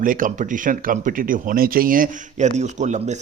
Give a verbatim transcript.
Competition competitive होने चाहिए। यदि उसको लंबे